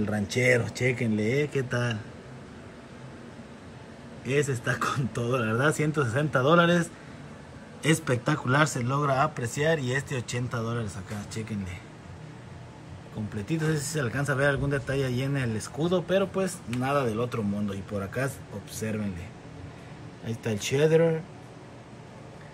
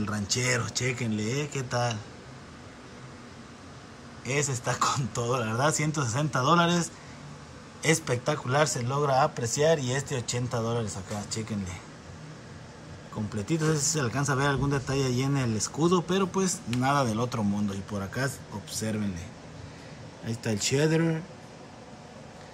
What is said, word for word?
Rancheros, chéquenle, ¿eh? ¿Qué tal? Ese está con todo, la verdad, ciento sesenta dólares. Espectacular, se logra apreciar. Y este ochenta dólares acá, chéquenle. Completito, no sé si se alcanza a ver algún detalle ahí en el escudo, pero pues nada del otro mundo. Y por acá, obsérvenle. Ahí está el shader.